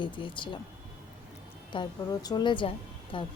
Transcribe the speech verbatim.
দিয়েছিলাম, তারপর ও চলে যায়। তারপর